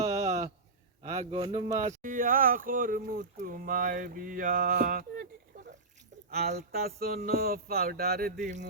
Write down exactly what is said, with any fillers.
আগুন মাসিয়া করমু তোমায় বিয়া আলতা সোনো পাউডার দিমু